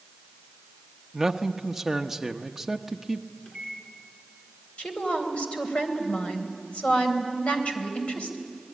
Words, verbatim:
Nothing concerns him except to keep. She belongs to a friend of mine, so I'm naturally interested.